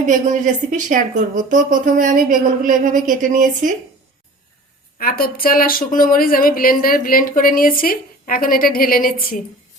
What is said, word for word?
বেগুনের recipe share করব। তো প্রথমে আমি বেগুনগুলো এভাবে কেটে নিয়েছি। আতপ চাল আর শুকনো মরিচ আমি ব্লেন্ডারে ব্লেন্ড করে নিয়েছি। এখন এটা ঢেলে নিচ্ছি।